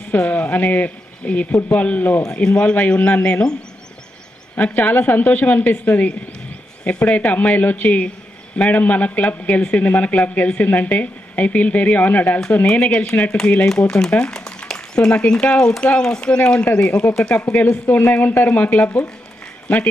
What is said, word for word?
అనే ఈ ఫుట్బాల్లో ఇన్వాల్వ్ అయి ఉన్నాను నేను. నాకు చాలా సంతోషం అనిపిస్తుంది ఎప్పుడైతే అమ్మాయిలు వచ్చి మేడం మన క్లబ్ గెలిచింది మన club గెలిచిందంటే I feel very honoured also. నేనే గెలిచినట్టు ఫీల్ అయిపోతుంటా. సో నాకు ఇంకా ఉత్సాహం వస్తూనే ఉంటుంది. ఒక్కొక్క కప్పు గెలుస్తూనే ఉంటారు మా క్లబ్.